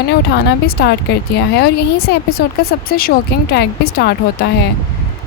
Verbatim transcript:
ने उठाना भी स्टार्ट कर दिया है और यहीं से एपिसोड का सबसे शॉकिंग ट्रैक भी स्टार्ट होता है।